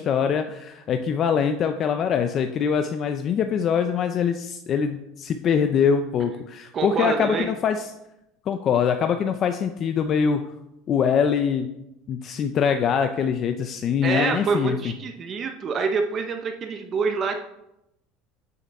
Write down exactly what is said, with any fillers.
história equivalente ao que ela merece. Aí criou assim mais vinte episódios, mas ele, ele se perdeu um pouco. Concordo, porque acaba também? que não faz... Concordo. Acaba que não faz sentido meio o L se entregar daquele jeito assim, É, né? foi Enfim, muito enfim. esquisito. Aí depois entra aqueles dois lá